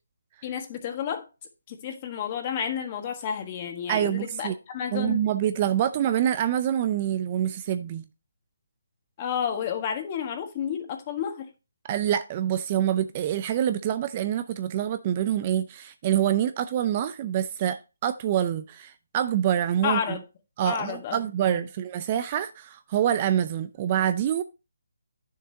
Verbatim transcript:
في ناس بتغلط كتير في الموضوع ده مع ان الموضوع سهل، يعني يعني ايوه يقول لك بقى بصي، الامازون. هما بيتلخبطوا ما بين الامازون والنيل والميسيسيبي. اه و- وبعدين يعني معروف النيل اطول نهر. لا بصي، هما بت... الحاجه اللي بتلخبط، لان انا كنت بتلخبط ما بينهم ايه، ان هو النيل اطول نهر بس اطول، اكبر عموما، اعرض اه اعرض قصدي اكبر يعني. في المساحه هو الامازون، وبعديهم